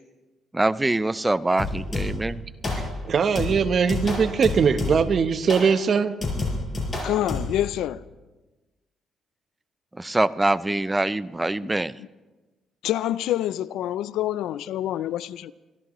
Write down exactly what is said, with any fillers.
Naveen, what's up, Mark? He came in. Con, yeah, man, he, we've been kicking it. Naveen, you still there, sir? Con, yes, sir. What's up, Naveen? How you how you been? I'm chilling, Zaquan. What's going on? Shalom.